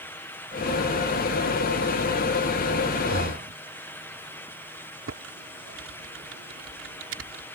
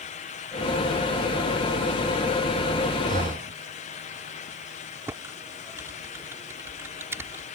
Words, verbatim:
(no speech)